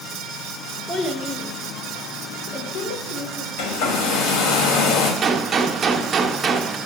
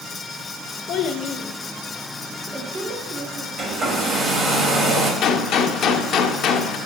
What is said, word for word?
Hola amigos, estamos